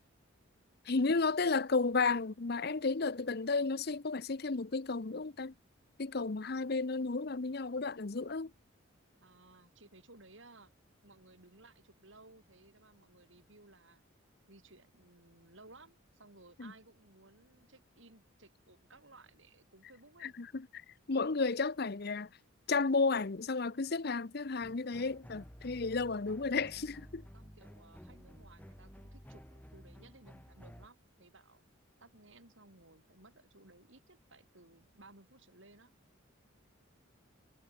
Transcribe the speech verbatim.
Hình như nó tên là cầu vàng, mà em thấy đợt gần đây nó xây, có phải xây thêm một cây cầu nữa không ta? Cái cầu mà hai bên nó nối vào với nhau có đoạn ở giữa. À, chị thấy chỗ đấy à, mọi người đứng lại chụp lâu, thấy mà mọi người review là di chuyển ừm, lâu lắm, xong rồi Ừ. ai cũng muốn check in, check ổn các loại để cúng Facebook ấy. Mỗi người chắc phải à, trăm bộ ảnh xong rồi cứ xếp hàng xếp hàng như thế. Ờ, thế thì lâu rồi, đúng rồi đấy. Xong kiểu à, khách nước ngoài người ta cũng thích chụp khu đấy nhất, nên là người ta đông lắm. Thấy bảo tắc nghẽn, xong rồi phải mất ở chỗ đấy ít nhất phải từ ba mươi phút trở lên á.